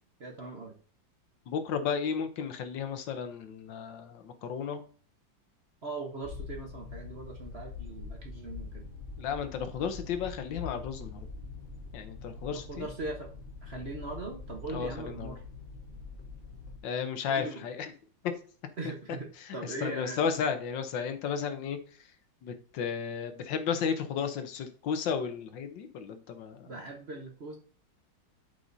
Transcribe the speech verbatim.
كده تمام قوي. بكرة بقى ايه ممكن نخليها مثلا آه، مكرونة. اه، وخضار سوتيه مثلا الحاجات دي برضه عشان انت عارف الاكل الجيم وكده. لا، ما انت لو خضار سوتيه بقى خليها مع الرز النهاردة. يعني انت لو خضار خضار سوتيه. سوتيه خ- اخليه النهارده. طب قول لي اه يا عم خليه النهاردة. بالمره. آه، مش قول عارف لي. الحقيقة. طب ايه استنى بس هو يعني؟ سهل، يعني هو سهل. انت مثلا ايه بت بتحب مثلا ايه في الخضار، مثلا الكوسة والحاجات دي، ولا انت ما؟ بحب الكوس.